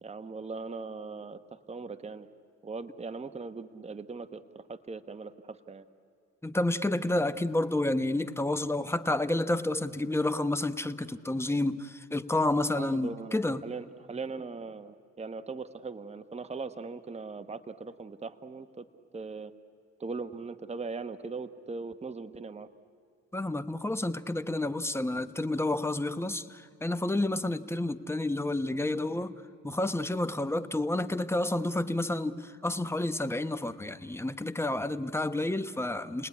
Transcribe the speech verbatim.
يا عم والله انا تحت امرك يعني. وأقد... يعني ممكن أقد... اقدم لك اقتراحات كده تعملها في الحفله يعني. انت مش كده كده اكيد برضو يعني ليك تواصل، او حتى على الاقل تعرف مثلا تجيب لي رقم مثلا شركة التنظيم، القاعة مثلا برضه كده. حاليا حاليا انا يعني يعتبر صاحبهم يعني، فانا خلاص انا ممكن ابعت لك الرقم بتاعهم، وانت ت... تقول لهم ان انت تابع يعني وكده، وت... وتنظم الدنيا معاهم. فاهمك. ما خلاص انت كده كده، انا بص انا الترم ده خلاص بيخلص. انا فاضل لي مثلا الترم التاني اللي هو اللي جاي ده، وخلاص انا شبه اتخرجت. وانا كده كده اصلا دفعتي مثلا اصلا حوالي سبعين نفر، يعني انا كده كده العدد بتاعي قليل فمش